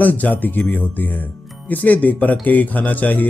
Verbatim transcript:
जाति की भी होती हैं, इसलिए देख परख के ही खाना चाहिए।